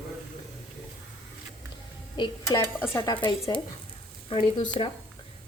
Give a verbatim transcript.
एक फ्लॅप असा टाकायचा आहे आणि दुसरा